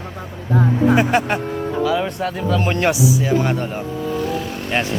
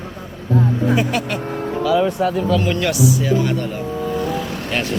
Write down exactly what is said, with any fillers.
Followers natin from Muñoz. Yan mga tol. Yan si